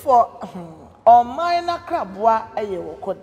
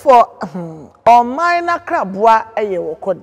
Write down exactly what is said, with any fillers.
for on minor crab wa aye wo